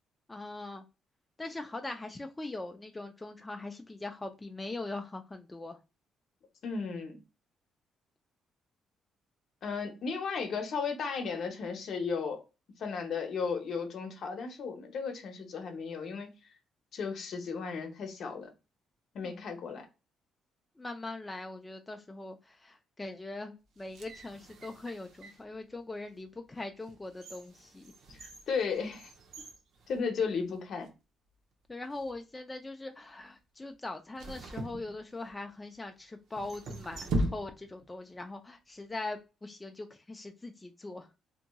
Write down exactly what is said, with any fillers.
哦，但是好歹还是会有那种中超，还是比较好，比没有要好很多。嗯嗯，呃另外一个稍微大一点的城市有芬兰的有有中超，但是我们这个城市组还没有，因为只有十几万人，太小了，还没开过来。慢慢来，我觉得到时候感觉每一个城市都会有中超，因为中国人离不开中国的东西。对，真的就离不开。对，然后我现在就是，就早餐的时候，有的时候还很想吃包子、馒头这种东西，然后实在不行就开始自己做。